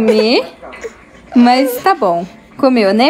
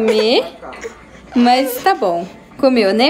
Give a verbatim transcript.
Comer, mas tá bom. Comeu, né?